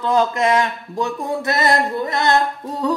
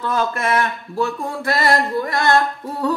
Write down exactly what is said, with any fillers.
rock boy kun than go